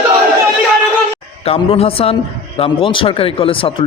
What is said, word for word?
কামরুল হাসান, রামগঞ্জ সরকারি কলেজ ছাত্র